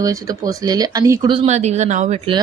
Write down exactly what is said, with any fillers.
व्यवस्थित पोहोचलेले आणि इकडूनच मला देवीचं नाव भेटलेलं.